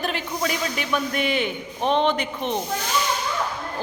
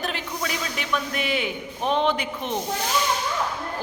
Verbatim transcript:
ਇੱਧਰ ਵੇਖੋ ਬੜੇ ਵੱਡੇ ਬੰਦੇ, ਉਹ ਦੇਖੋ